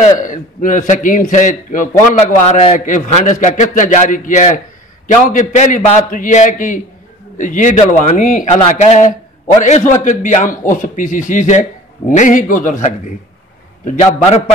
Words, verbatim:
Scheme से कौन लगवा रहा है, कि फंड इसका किसने जारी किया है। क्योंकि पहली बात तो ये है कि ये डलवानी इलाका है और इस वक्त भी हम उस पी सी सी से नहीं गुजर सकते। तो जब बर्फ